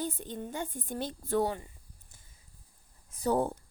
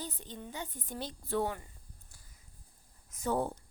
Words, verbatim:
is in the seismic zone. So